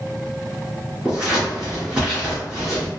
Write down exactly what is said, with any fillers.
(no speech)